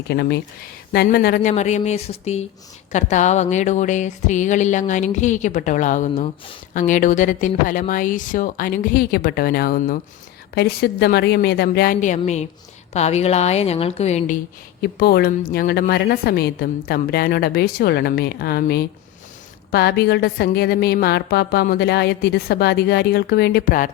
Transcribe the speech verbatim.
ണമേ. നന്മ നിറഞ്ഞ മറിയമേ സ്വസ്തി, കർത്താവ് അങ്ങയുടെ കൂടെ സ്ത്രീകളിൽ അങ്ങ് അനുഗ്രഹിക്കപ്പെട്ടവളാകുന്നു. അങ്ങയുടെ ഉദരത്തിൻ ഫലമായി ഈശോ അനുഗ്രഹിക്കപ്പെട്ടവനാകുന്നു. പരിശുദ്ധ മറിയമേ തമ്പുരാൻ്റെ അമ്മേ, പാവികളായ ഞങ്ങൾക്ക് വേണ്ടി ഇപ്പോഴും ഞങ്ങളുടെ മരണസമയത്തും തമ്പുരാനോട് അപേക്ഷ കൊള്ളണമേ. ആമേ. പാപികളുടെ സങ്കേതമേ, മാർപ്പാപ്പ മുതലായ തിരുസഭാധികാരികൾക്ക് വേണ്ടി പ്രാർത്ഥിക്കും.